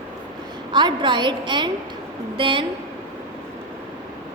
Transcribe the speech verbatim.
are dried and then